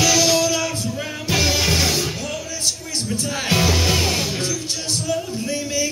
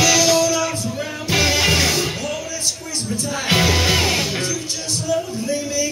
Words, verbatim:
Hold arms around me, hold and squeeze me tight. You just love me.